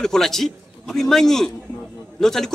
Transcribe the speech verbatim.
Kolaki obimanyi notandika